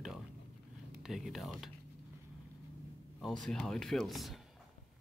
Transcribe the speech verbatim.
Take it out. I'll see how it feels.